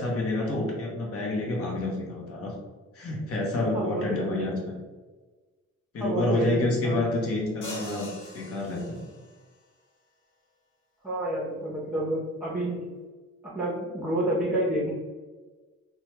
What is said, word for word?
पैसा मिलेगा तो उठ के अपना बैग लेके भाग जाओ, सीधा बता रहा हूँ। पैसा हाँ वो इम्पोर्टेंट है तो भाई है। आजकल। फिर हाँ वो उम्र हो तो है। जाएगी उसके बाद तो चेंज करना बड़ा बेकार रहता है। हाँ यार, जैसे मतलब अभी अपना ग्रोथ अभी का ही देख